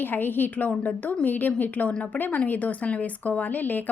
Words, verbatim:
High హీట్లో ఉండొద్దు, medium హీట్లో ఉన్నప్పుడే మనం ఈ దోసలను వేసుకోవాలి. లేక